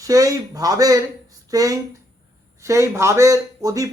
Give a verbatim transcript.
সেই ভাবের স্ট্রেংথ, সেই ভাবের অধিপতি